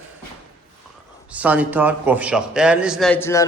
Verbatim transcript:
sanitar qovşaq. Dəyərli izləyicilər,